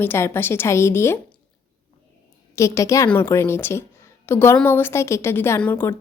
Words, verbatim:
আমি চারপাশে ছাড়িয়ে দিয়ে কেকটাকে আনমোল করে নিচ্ছি। তো গরম অবস্থায় কেকটা যদি আনমোল করতে